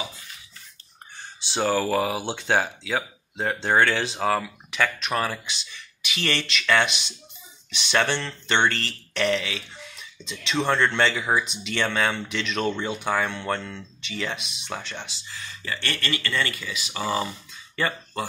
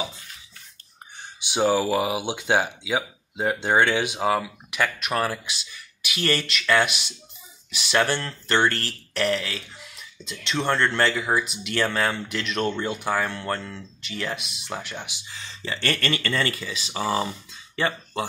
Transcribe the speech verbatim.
So uh, look at that. Yep, there, there it is. Um, Tektronix T H S seven thirty A. It's a two hundred megahertz D M M digital real-time one G S slash S. Yeah, in, in, in any case, um, yep. Well,